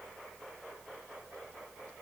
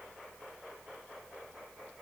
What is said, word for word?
(no speech)